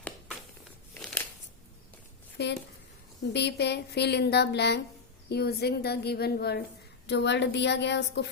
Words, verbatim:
फिर बी पे fill in the blank using the given word, जो वर्ड दिया गया है उसको